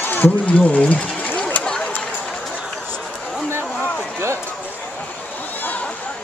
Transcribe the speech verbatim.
Third and goal. On that one up the gut.